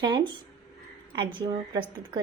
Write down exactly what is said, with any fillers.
friends आज मु प्रस्तुत कर